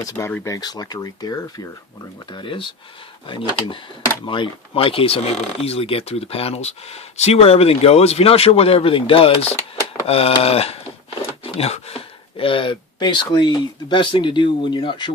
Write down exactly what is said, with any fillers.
That's a battery bank selector right there, if you're wondering what that is. And you can, in my, my case, I'm able to easily get through the panels, see where everything goes. If you're not sure what everything does, uh, you know, uh, basically the best thing to do when you're not sure